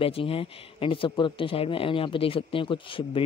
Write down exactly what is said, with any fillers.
Patching है and सबको रखते हैं साइड में। एंड यहाँ पे देख सकते हैं कुछ